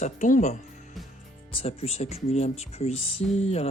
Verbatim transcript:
Ça tombe. Ça a pu s'accumuler un petit peu ici.